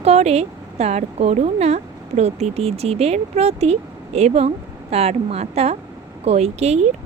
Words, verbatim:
করে তার করুণা প্রতিটি জীবের প্রতি এবং তার মাতা কৈকেয়ীর